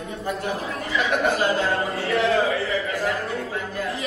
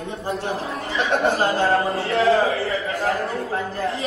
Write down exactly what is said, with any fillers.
Panjang. Panjang.